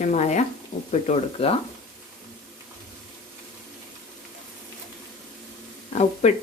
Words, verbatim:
ആവശ്യമായ ഉപ്പിട്ട് കൊടുക്കുക. ഉപ്പിട്ട്